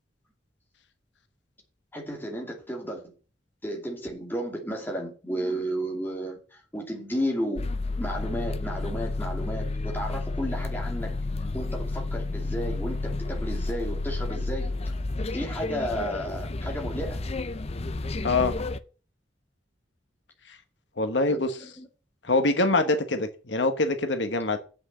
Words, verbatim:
حته ان انت تفضل تمسك برومبت مثلا و... و... وتديله معلومات معلومات معلومات وتعرفه كل حاجه عنك، وانت بتفكر ازاي وانت بتاكل ازاي وبتشرب ازاي، دي حاجه حاجه مقلقه. اه والله بص، هو بيجمع داتا كده، يعني هو كده كده بيجمع